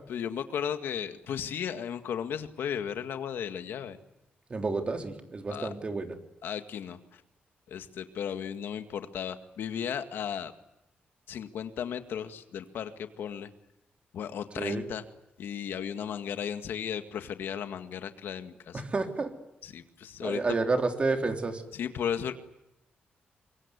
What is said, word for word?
Pues yo me acuerdo que, pues sí, en Colombia se puede beber el agua de la llave. En Bogotá sí, es Ah, bastante buena. aquí no. Este, pero a mí no me importaba. Vivía a cincuenta metros del parque, ponle, o o Sí. treinta, y había una manguera ahí enseguida y prefería la manguera que la de mi casa. Sí, pues Ahí, ahí ahorita, agarraste defensas. sí, por eso